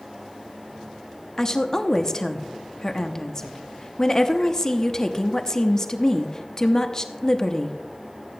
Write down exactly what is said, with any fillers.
I shall always tell you, her aunt answered, whenever I see you taking what seems to me too much liberty.